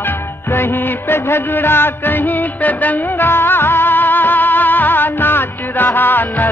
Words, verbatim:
कहीं पे झगड़ा कहीं पे दंगा नाच रहा न